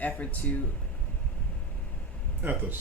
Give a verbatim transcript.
effort to ethos